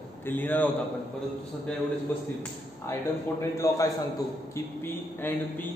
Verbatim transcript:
ते लिहिणार आहोत आपण, परंतु सध्या एवढेच बसतील. आयडम्पोटेंट लॉ काय सांगतो की पी अँड पी